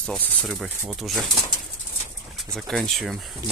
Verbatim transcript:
остался с рыбой. Вот уже заканчиваем